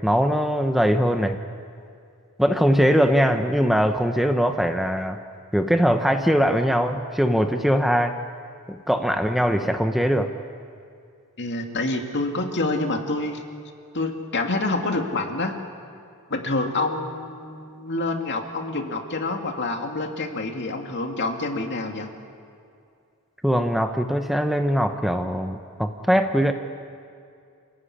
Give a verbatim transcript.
máu nó dày hơn này. Vẫn khống chế được nha, nhưng mà khống chế của nó phải là kiểu kết hợp hai chiêu lại với nhau ấy. Chiêu một với chiêu hai cộng lại với nhau thì sẽ khống chế được. Ừ, tại vì tôi có chơi nhưng mà tôi tôi cảm thấy nó không có được mạnh á. Bình thường ông lên ngọc, ông dùng ngọc cho nó, hoặc là ông lên trang bị thì ông thường chọn trang bị nào vậy? Thường ngọc thì tôi sẽ lên ngọc kiểu ngọc phép với lại